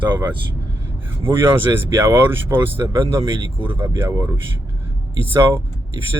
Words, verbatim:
akceptować. Mówią, że jest Białoruś w Polsce, będą mieli kurwa Białoruś. I co? I wszyscy